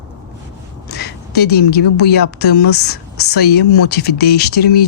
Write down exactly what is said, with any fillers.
Dediğim gibi bu yaptığımız sayı motifi değiştirmeyeceğiz.